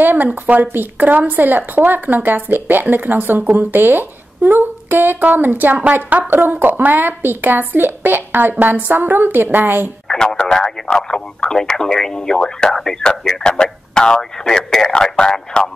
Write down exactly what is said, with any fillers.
mình qual bị crom xây lệ thoát nông ca sẽ bẹt nơi nông sông cung tế nú kê co mình chăm bạch ấp rung cọ ma bị ca sẽ bẹt ở bàn xăm rung tiệt đài nông sông lá những ấp rung không nên không nên nhiều vật sợ để sợ những thằng bạch ơi sẽ bẹt ở bàn xăm